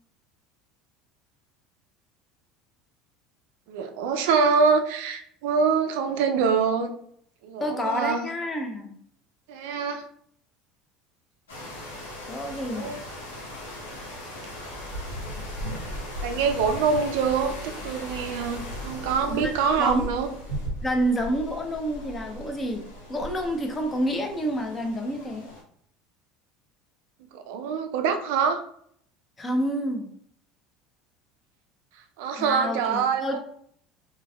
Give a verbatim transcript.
Ủa sao nó không thêm được? Tôi có đấy nhá. Thế à? Lỗi gì? Bạn nghe gỗ nung chưa? Tức tôi nghe không có biết có không nữa. Gần giống gỗ nung thì là gỗ gì? Gỗ nung thì không có nghĩa nhưng mà gần giống như thế. Gỗ gỗ đất hả? Không. À, trời ơi.